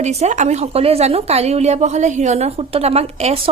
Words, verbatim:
দিছে আমি সকলোৱে জানো কালি উলিয়াব হলে হিৰণৰ সূত্ৰত আমাক s